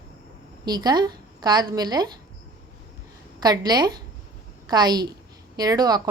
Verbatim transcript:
ಈಗ ಕಾದ ಮೇಲೆ ಕಡಲೆ ಕಾಯಿ ಎರಡು ಹಾಕೊಂಡು